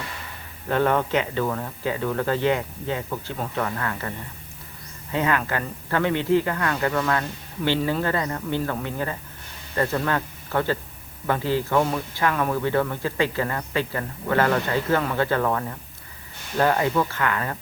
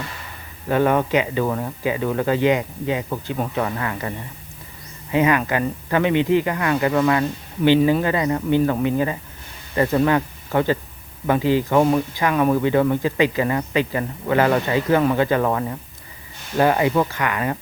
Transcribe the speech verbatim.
แล้วเราแกะดูนะครับแกะดูแล้วก็แยกแยกพวกชิปวงจรห่างกันนะให้ห่างกันถ้าไม่มีที่ก็ห่างกันประมาณมิลนึงก็ได้นะมิลสองมิลก็ได้แต่ส่วนมากเขาจะบางทีเขามือช่างเอามือไปโดนมันจะติดกันนะครับติดกันเวลาเราใช้เครื่องมันก็จะร้อนนะครับแล้วไอ้พวกขานะครับ